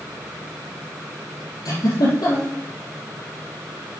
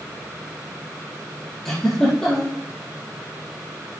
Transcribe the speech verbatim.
(no speech)